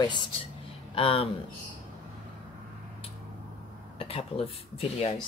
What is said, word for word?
um, a couple of videos.